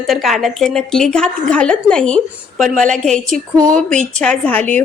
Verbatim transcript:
तर कानातले नकली घात घालत नाही, पण मला घ्यायची खूप इच्छा झाली